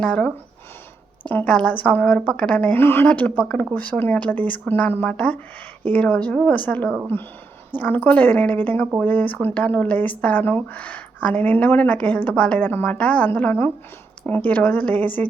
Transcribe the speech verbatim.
అన్నారు. ఇంకా అలా స్వామివారి పక్కన నేను కూడా అట్లా పక్కన కూర్చొని అట్లా తీసుకున్నాను అనమాట. ఈరోజు అసలు అనుకోలేదు నేను ఈ విధంగా పూజ చేసుకుంటాను, లేస్తాను అని. నిన్న కూడా నాకు హెల్త్ బాగాలేదనమాట. అందులోనూ ఇంక ఈరోజు లేచి